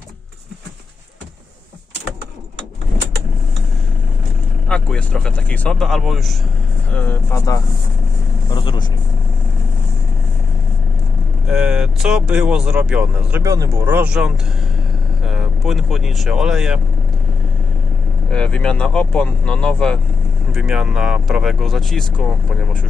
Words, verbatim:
Akku jest trochę taki słaby, albo już yy, pada rozrusznik. Yy, co było zrobione? Zrobiony był rozrząd, yy, płyn chłodniczy, oleje, yy, wymiana opon na nowe, wymiana prawego zacisku, ponieważ już